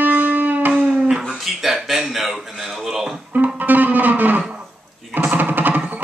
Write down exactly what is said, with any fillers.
repeat that bend note and then a little, you can